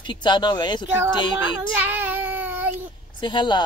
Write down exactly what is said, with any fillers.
picked her now. We're here to pick David. Say hello.